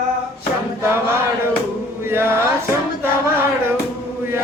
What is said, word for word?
क्षमता वाढवूया, क्षमता वाढवूया.